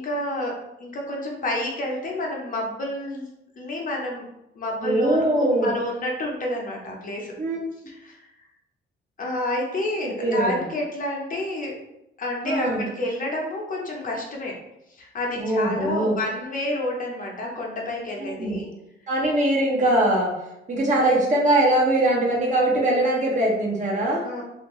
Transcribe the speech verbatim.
ఇంకా, ఇంకా కొంచెం పైకెళ్తే మనం మబ్బుల్ని మనం మబ్బుల్లో ఓహ్! మనం ఉన్నట్టు ఉంటదనమాట ఆ ప్లేసు. హ్మ్. ఆ! అయితే ఓకే. దానికెట్లా అంటే, అంటే ఆ! అక్కడికెళ్ళడము కొంచెం కష్టమే. అది చాలా ఓహో! One way రోడ్డనమాట కొండపైకెళ్ళేది. హ్మ్. కానీ మీరింకా మీకు చాలా ఇష్టంగా ఎలాగో ఇలాంటివన్నీ కాబట్టి వెళ్ళడానికే ప్రయత్నించారా? ఆ!